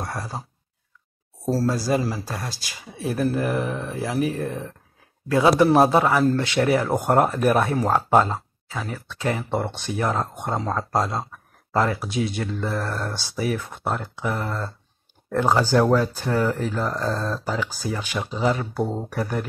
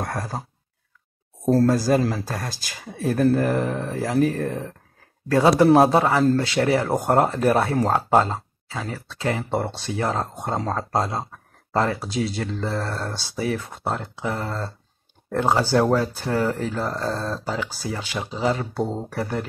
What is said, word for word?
هذا ومازال ما انتهتش. إذا يعني بغض النظر عن المشاريع الأخرى اللي راهي معطلة، يعني كاين طرق سيارة أخرى معطلة، طريق جيجل سطيف وطريق الغزوات إلى طريق السيار شرق غرب، وكذلك